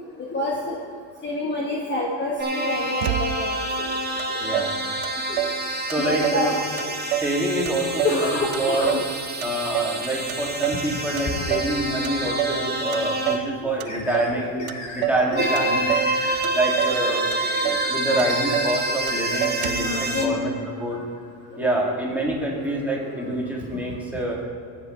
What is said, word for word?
because saving money is help us to enjoy Yeah. So like uh, saving is also good for uh, like for some people like saving money is also uh, crucial for retirement retirement planning. Like uh, with the rising cost of living and, and government support. Yeah, in many countries like individuals makes uh,